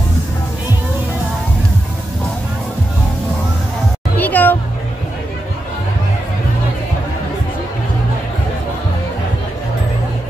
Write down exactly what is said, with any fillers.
Here you go.